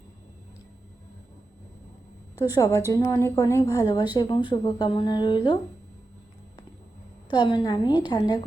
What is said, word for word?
তো সবার জন্য অনেক অনেক ভালোবাসা এবং শুভকামনা রইল। তো আমার নামিয়ে ঠান্ডা